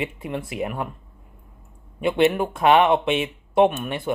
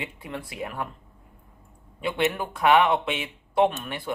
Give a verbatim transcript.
ที่มันเสียนะครับยกเว้นลูกค้าเอาไปต้มในส่วน